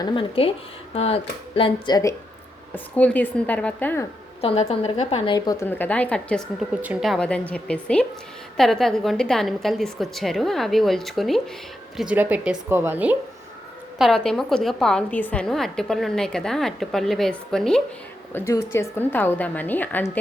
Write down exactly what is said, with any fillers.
మనకి లంచ్ అదే స్కూల్ తీసిన తర్వాత తొందర తొందరగా పని అయిపోతుంది కదా, అవి కట్ చేసుకుంటూ కూర్చుంటే అవ్వదని చెప్పేసి తర్వాత అదిగోండి దానిమ్మకాయలు తీసుకొచ్చారు. అవి ఒలుచుకొని ఫ్రిడ్జ్లో పెట్టేసుకోవాలి. తర్వాత ఏమో కొద్దిగా పాలు తీసాను, అరటిపళ్ళు ఉన్నాయి కదా, అరటిపళ్ళు వేసుకొని జ్యూస్ చేసుకుని తాగుదామని. అంతే.